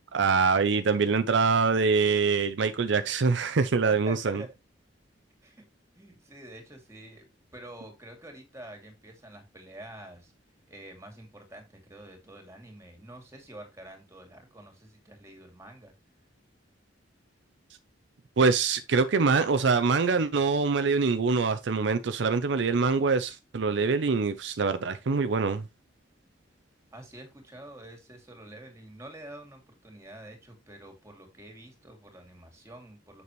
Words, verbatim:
Ah, y también la entrada de Michael Jackson, la de Musan. Sí, de hecho sí, pero creo que ahorita ya empiezan las peleas eh, más importantes, creo, de todo el anime. No sé si abarcarán todo el arco, no sé si te has leído el manga. Pues creo que man, o sea, manga no me he leído ninguno hasta el momento, solamente me leí el manga de Solo Leveling y pues, la verdad es que es muy bueno. Ah, sí he escuchado ese Solo Leveling, no le he dado una oportunidad de hecho, pero por lo que he visto, por la animación, por los